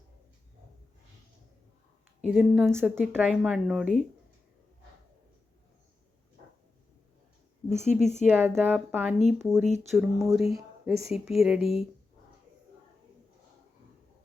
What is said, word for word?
ಇದನ್ನೊಂದು ಸತಿ ಟ್ರೈ ಮಾಡಿ ನೋಡಿ. ಬಿಸಿ ಬಿಸಿಯಾದ ಪಾನಿಪೂರಿ ಚುರ್ಮುರಿ ರೆಸಿಪಿ ರೆಡಿ.